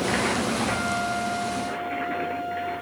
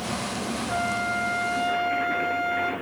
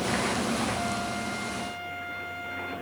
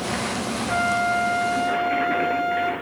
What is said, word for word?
(no speech)